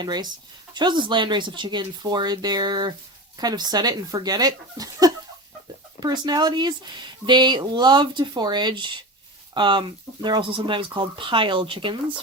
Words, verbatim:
Landrace. Chose this Landrace of chicken for their kind of set it and forget it personalities. They love to forage. Um, they're also sometimes called pile chickens.